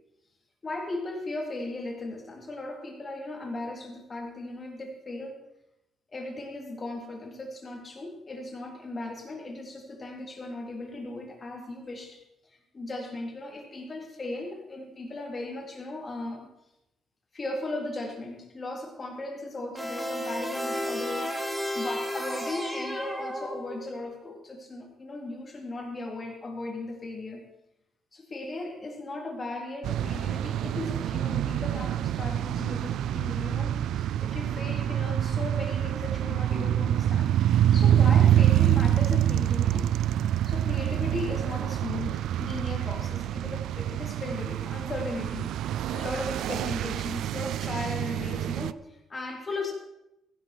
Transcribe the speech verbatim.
Why people fear failure, let's understand. So a lot of people are, you know, embarrassed with the fact that, you know, if they fail, everything is gone for them. So it's not true. It is not embarrassment. It is just the time that you are not able to do it as you wished. Judgment, you know, if people fail, if people are very much, you know, uh, fearful of the judgment. Loss of confidence is also there, comparison with others, but avoiding failure also avoids a lot of growth. So it's not, you know, you should not be avoid, avoiding the failure. So failure is not a barrier to creativity. It is a fuel. People have to start using it. You know, if you fail, you can learn so many things that you were not able to understand. So why failing matters in creativity? So creativity is not a smooth, linear process. It is, a, it is filled with uncertainty, a lot of experimentations, a lot of trial and errors, you know, and full of